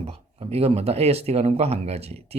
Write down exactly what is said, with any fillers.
뭐 그럼 이건 뭐다? 에이에스티가 하는 거 한 가지.